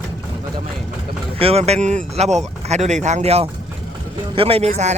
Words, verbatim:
มันก็จะไม่มันก็มีคือมันเป็นระบบไฮดรอลิกทางเดียวคือไม่มีสาย